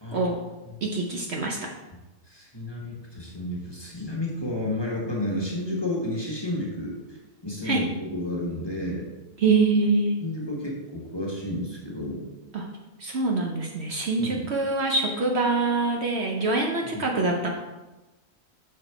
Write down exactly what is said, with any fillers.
を行き来してました。杉並区と新宿、杉並区はあんまりわかんないな。新宿は僕、西新宿に住んはい。でたことがあるので、へえ。新宿は結構詳しいんですけど、あ、そうなんですね。新うん。宿は職場で、御苑の近くだった